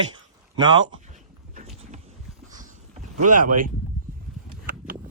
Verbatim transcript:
No. Go that way.